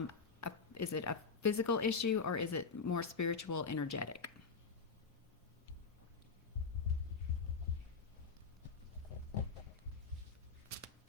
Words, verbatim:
a, is it a physical issue or is it more spiritual, energetic?